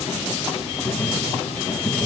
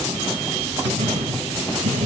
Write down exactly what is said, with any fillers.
(no speech)